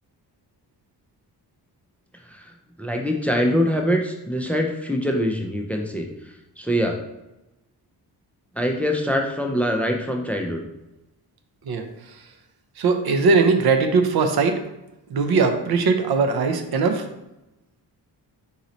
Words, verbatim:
Like the childhood habits decide future vision, you can say. So yeah, eye care starts from li- right from childhood. Yeah. So, is there any gratitude for sight? Do we appreciate our eyes enough?